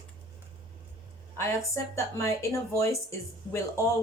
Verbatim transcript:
I accept that my inner voice is will always